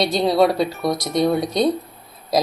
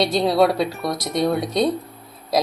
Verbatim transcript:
నైవేద్యంగా కూడా పెట్టుకోవచ్చు దేవుళ్ళకి.